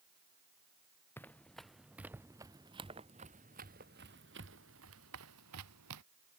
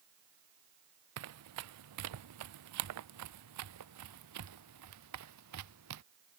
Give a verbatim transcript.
(no speech)